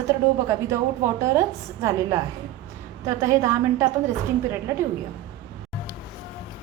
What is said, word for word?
तर डो बघा विदाऊट वॉटरच झालेला आहे. तर आता हे दहा मिनटं आपण रेस्टिंग पिरियडला ठेवूया.